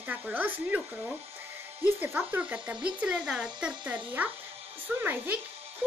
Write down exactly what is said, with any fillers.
spectaculos lucru este faptul că tablițele de la Tărtăria sunt mai vechi cu